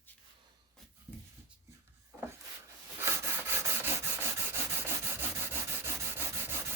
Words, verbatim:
(no speech)